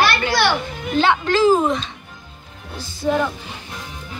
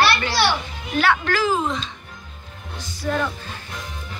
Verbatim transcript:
Light blue. Light blue. Set up.